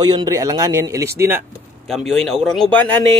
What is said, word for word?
Yun ri alanganin ilis di na. Kambyohin na orang uban ani.